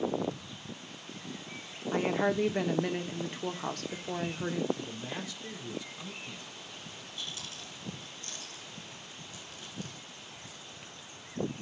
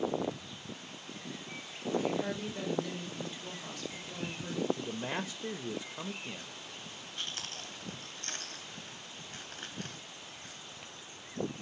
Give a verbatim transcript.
I had hardly been a minute in the toolhouse before I heard it. To the master who has come again.